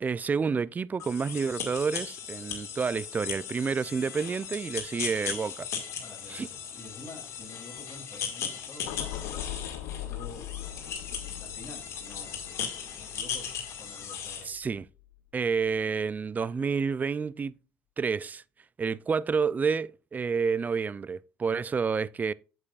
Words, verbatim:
eh, segundo equipo con más Libertadores en toda la historia. El primero es Independiente y le sigue Boca. Maravilloso. Y encima, si no me equivoco, bueno, para el año pasado tuvo la final, no, no me equivoco, con la Libertadores. Sí, eh, en dos mil veintitrés, el cuatro de eh, noviembre. Por eso es que